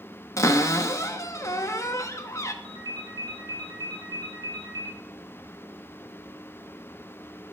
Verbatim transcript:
(no speech)